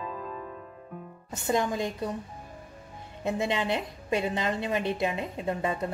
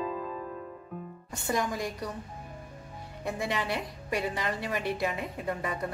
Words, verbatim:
അസ്സലാമു അലൈക്കും. ഇന്ന് ഞാൻ പെരുന്നാളിന് വേണ്ടിയിട്ടാണ് ഇതുണ്ടാക്കുന്നത്.